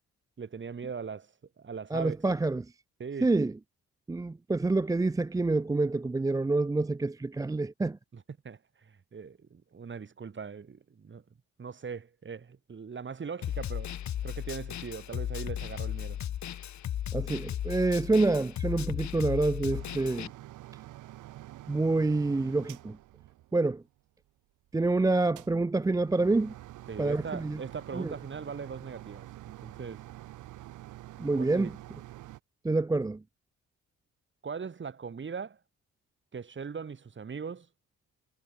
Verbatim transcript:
Le tenía miedo a las, a las A los aves. pájaros. Sí, Sí, mm, pues es lo que dice aquí mi documento, compañero. No, no sé qué explicarle. eh, una disculpa, eh, no, no sé, eh, la más ilógica, pero creo que tiene sentido. Tal vez ahí les agarró el miedo. Así es. Eh, suena, suena un poquito, la verdad, este, muy lógico. Bueno, ¿tiene una pregunta final para mí? Sí, Para ver si esta, me... esta pregunta final vale dos negativas. Entonces, Muy pues bien, listo. estoy de acuerdo. ¿Cuál es la comida que Sheldon y sus amigos